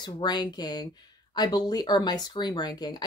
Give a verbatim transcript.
ranking, I believe, or my Scream ranking,